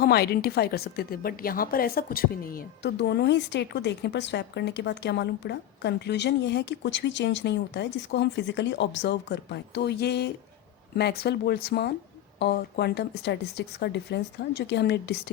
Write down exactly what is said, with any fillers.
हम आइडेंटिफाई कर सकते थे, बट यहाँ पर ऐसा कुछ भी नहीं है। तो दोनों ही स्टेट को देखने पर स्वैप करने के बाद क्या मालूम पड़ा, कंक्लूजन ये है कि कुछ भी चेंज नहीं होता है जिसको हम फिजिकली ऑब्जर्व कर पाएँ। तो ये मैक्सवेल बोल्ट्जमान और क्वांटम स्टैटिस्टिक्स का डिफरेंस था जो कि हमने